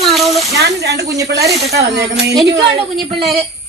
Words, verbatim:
ഞാൻ രണ്ട് കുഞ്ഞിപ്പിള്ളേരെ ഇട്ടിട്ടാ വന്നേക്കുന്നത്. എനിക്കുണ്ട് കുഞ്ഞിപ്പിള്ളേര്.